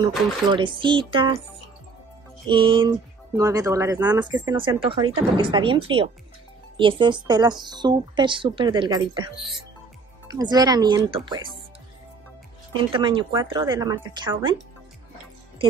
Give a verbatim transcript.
Uno con florecitas en nueve dólares. Nada más que este no se antoja ahorita porque está bien frío. Y este es tela súper, súper delgadita. Es veraniento, pues. En tamaño cuatro de la marca Calvin.